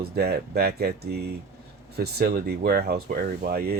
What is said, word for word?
that back at the facility warehouse where everybody is.